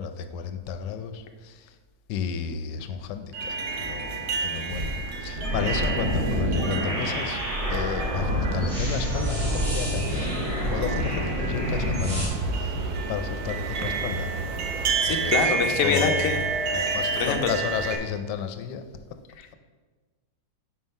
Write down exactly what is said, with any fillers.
hace cuarenta grados y es un handicap. Bueno. Vale, eso en cuanto a curvas, en cuanto a pesas, eh, para fortalecer la espalda, ¿qué podría hacer? ¿Puedo hacer ejercicios en casa para, para fortalecer la espalda? Sí, claro, es que vieras que... Por ejemplo, las horas aquí sentado en la silla.